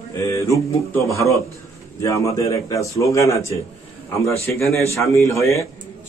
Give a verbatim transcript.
রোগমুক্ত ভারত যে আমাদের একটা স্লোগান আছে, আমরা সেখানে সামিল হয়ে